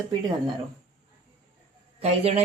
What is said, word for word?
पीठ घालणार आहोत. काही जण